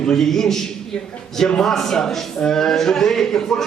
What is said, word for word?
Є інші. Є маса е, людей, які хочуть